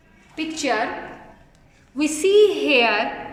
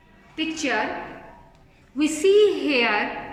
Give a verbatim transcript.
picture we see here